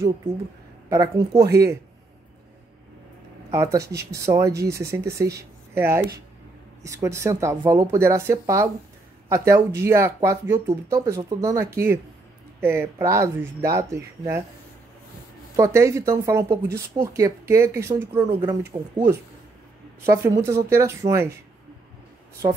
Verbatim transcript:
de outubro para concorrer. A taxa de inscrição é de sessenta e seis reais e cinquenta centavos. O valor poderá ser pago até o dia quatro de outubro. Então, pessoal, estou dando aqui é, prazos, datas, né? Estou até evitando falar um pouco disso, por quê? Porque a questão de cronograma de concurso sofre muitas alterações. Sofre